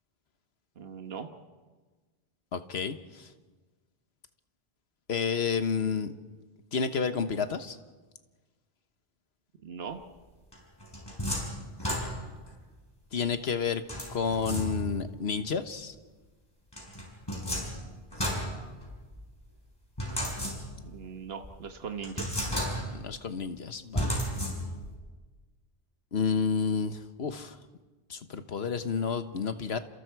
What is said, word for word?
Mm, no. Ok. Em, ¿tiene que ver con piratas? No. ¿Tiene que ver con ninjas? No, no es con ninjas. No es con ninjas, vale. Mm, uf, superpoderes no, no piratas.